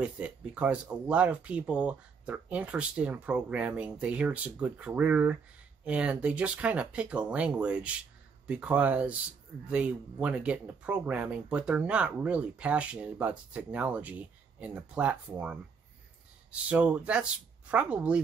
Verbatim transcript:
with it, because a lot of people, they're interested in programming, they hear it's a good career, and they just kind of pick a language because they want to get into programming, but they're not really passionate about the technology and the platform. So that's probably